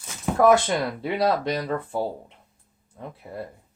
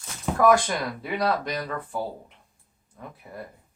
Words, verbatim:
Caution, do not bend or fold. Okay.